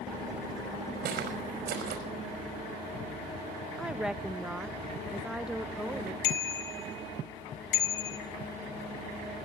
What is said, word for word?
I reckon not, as I don't own it.